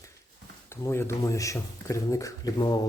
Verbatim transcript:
Тому я думаю, що керівник Людмила